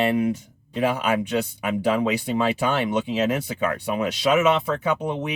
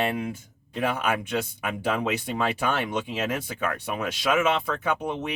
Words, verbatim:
And, you know, I'm just, I'm done wasting my time looking at Instacart. So I'm going to shut it off for a couple of weeks.